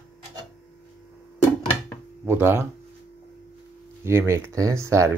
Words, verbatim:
Bu da yemekte servis